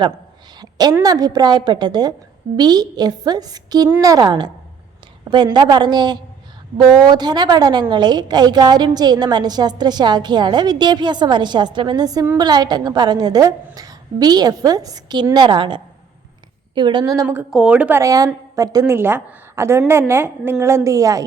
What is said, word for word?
എന്നഭിപ്രായപ്പെട്ടത് B F സ്കിന്നറാണ്. അപ്പോൾ എന്താ പറഞ്ഞേ? ബോധന പഠനങ്ങളെ കൈകാര്യം ചെയ്യുന്ന മനഃശാസ്ത്ര ശാഖയാണ് വിദ്യാഭ്യാസ മനഃശാസ്ത്രം എന്ന് സിമ്പിളായിട്ട് അങ്ങ് പറഞ്ഞത് ബി എഫ് സ്കിന്നറാണ്. ഇവിടെ ഒന്നും നമുക്ക് കോഡ് പറയാൻ പറ്റുന്നില്ല, അതുകൊണ്ട് തന്നെ നിങ്ങൾ എന്ത് ചെയ്യുക,